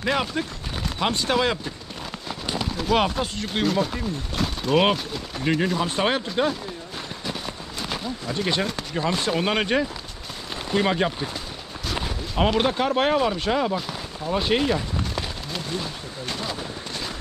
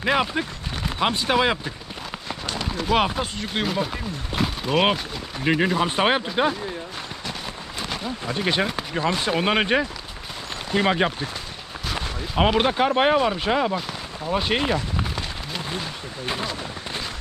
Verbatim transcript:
Ne yaptık? Hamsi tava yaptık. Bu hafta sucuklu yumurta. Değil mi? Yok. Dün, dün hamsi tava yaptık da. Hacı geçen hamsi ondan önce kuymak yaptık. Ama burada kar bayağı varmış ha bak. Hava şeyi ya.